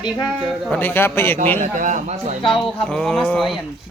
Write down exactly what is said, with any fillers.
สวัสดีครับสวัสดีครับพระเอกมิ้งเก่าครับผมเอามาซอยอัน